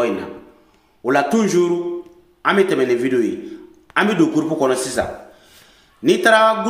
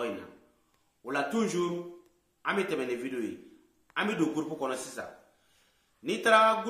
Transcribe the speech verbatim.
wala toujours ami tɛmɛ ni video yi ami do groupe kono sisa ni tara